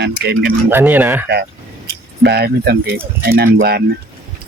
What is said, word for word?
เก่งกันอันนี้นะครับได้ไม่ต้องเก่งไอ้นั่นหวานนะ